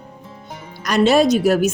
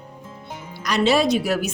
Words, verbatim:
Anda juga bisa